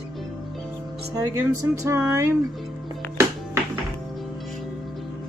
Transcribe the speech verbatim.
Just had to give him some time.